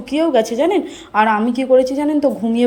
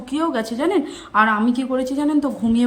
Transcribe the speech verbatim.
শুকিয়েও গেছে জানেন। আর আমি কি করেছি জানেন তো, ঘুমিয়ে